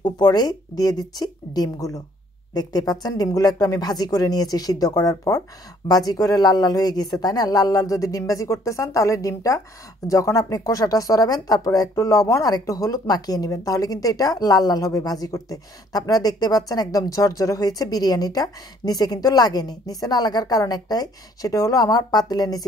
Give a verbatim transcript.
উপরে দিয়ে দিচ্ছি ডিমগুলো। দেখতে পাচ্ছেন ডিমগুলো একটু আমি ভাজি করে নিয়েছি সিদ্ধ করার পর, ভাজি করে লাল লাল হয়ে গেছে, তাই না? লাল লাল যদি ডিম ভাজি করতে চান তাহলে ডিমটা যখন আপনি খোসাটা সরাবেন তারপরে একটু লবণ আর একটু হলুদ মাখিয়ে নেবেন, তাহলে কিন্তু এটা লাল লাল হবে ভাজি করতে। তা আপনারা দেখতে পাচ্ছেন একদম ঝরঝরে হয়েছে বিরিয়ানিটা, নিচে কিন্তু লাগেনি। নিচে না লাগার কারণ একটাই, সেটা হলো আমার পাতিলের নিচে